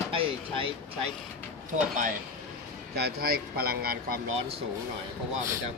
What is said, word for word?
ให้ใช้ใช้ทั่วไปจะใช้พลังงานความร้อนสูงหน่อยเพราะว่ามันจะ